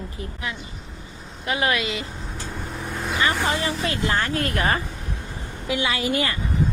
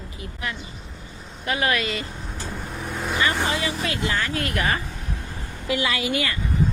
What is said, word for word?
คลิปกันก็เลยอ้าวเขายังปิดร้านอยู่อีกเหรอเป็นไรเนี่ย